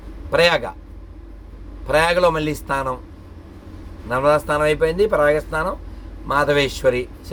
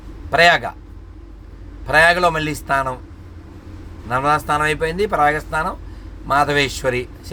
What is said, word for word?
ప్రయాగ ప్రయాగలో మళ్ళీ స్నానం, నర్మదా స్నానం అయిపోయింది, ప్రయాగ స్నానం, మాధవేశ్వరి